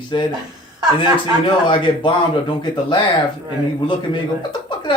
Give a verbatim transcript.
said, and the next thing you know, I get bombed or don't get the laugh, right. And he would look at me and go, what the fuck?